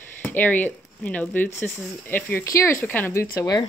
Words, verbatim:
area, you know, boots. This is, if you're curious what kind of boots I wear,